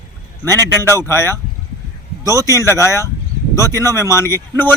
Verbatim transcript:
मैंने डंडा उठाया, दो तीन लगाया, दो तीनों में मान गए।